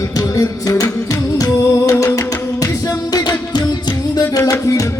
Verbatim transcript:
പുനർച്ചരിക്കുന്നു വിഷം വിതയ്ക്കും ചിന്തകളഖിലും